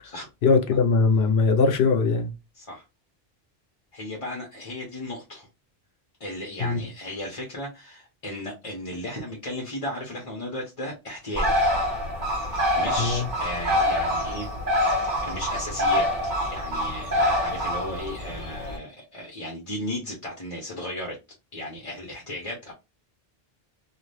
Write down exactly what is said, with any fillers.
صح. يقعد كده ما, ما, ما يقدرش يقعد يعني. صح. هي بقى أنا هي دي النقطة، اللي مم. يعني هي الفكرة، ان ان اللي احنا بنتكلم فيه ده، عارف اللي احنا قلناه دلوقتي ده احتياج، مش آه يعني ايه، مش اساسيات. يعني آه عارف اللي هو ايه، آه آه يعني دي النيدز بتاعت الناس اتغيرت، يعني الاحتياجات